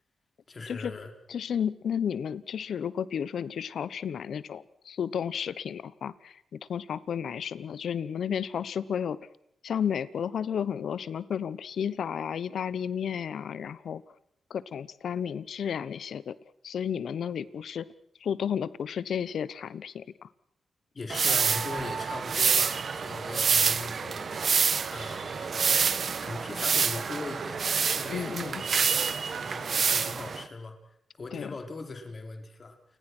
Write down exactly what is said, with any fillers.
就就是是就是那你们就是如果比如说你去超市买那种速冻食品的话，你通常会买什么呢？就是你们那边超市会有，像美国的话就有很多什么各种披萨呀、意大利面呀，然后各种三明治呀那些的，所以你们那里不是速冻的，不是这些产品吗？也是啊，我们这边也差不多吧，就没有很多那种呃，可能披萨会比较多一点，因为嗯嗯，呃还是很好吃嘛。不过填对。饱肚子是没问题了。